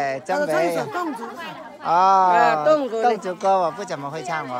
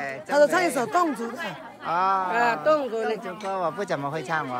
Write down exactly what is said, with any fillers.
哎，他的唱一首侗族的。哦，侗族侗族歌我不怎么会唱哦。